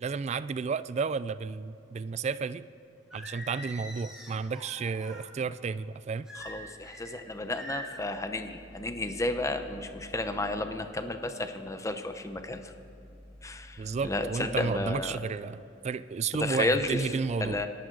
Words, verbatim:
لازم نعدي بالوقت ده ولا بال... بالمسافة دي علشان تعدي الموضوع، ما عندكش آه، اختيار تاني بقى، فاهم؟ خلاص احساس احنا بدأنا فهننهي، هننهي ازاي بقى؟ مش مشكلة يا جماعة، يلا بينا نكمل بس عشان ما نفضلش واقفين مكاننا. بالظبط، لا وانت تصدق ما قدامكش ما غير غير ما اسلوب واحد تنهي بيه تخيلتش الموضوع. انا